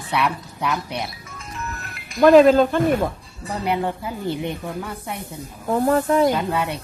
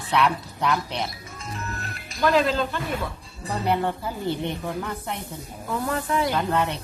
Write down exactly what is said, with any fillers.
สามสามแปดบ่ได้เป็นรถคันนี้บ่บ่แม่นรถคันนี้เลยคนมาใส่กันโอ้มาใส่กันว่าได้